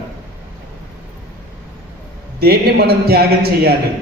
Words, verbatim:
దేన్ని మనం త్యాగం చేయాలి?